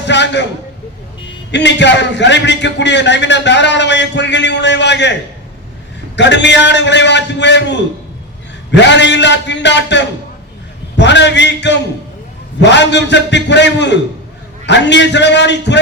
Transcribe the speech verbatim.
இன்னைக்கு அவர்கள் கடைபிடிக்கக்கூடிய நவீன தாராளமய கொள்கையின் விளைவாக கடுமையான விலைவாசி உயர்வு, வேலையில்லா திண்டாட்டம், பண வீக்கம், வாங்கும் சக்தி குறைவு, அந்நிய செலவாணி குறைவு